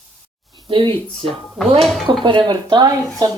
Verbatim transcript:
Дивіться, легко перевертається.